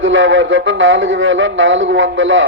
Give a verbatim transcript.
జత నాలుగు వేల నాలుగు వందల